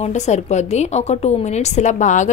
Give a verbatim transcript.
ఉంటే సరిపోద్ది. ఒక టూ మినిట్స్ ఇలా బాగా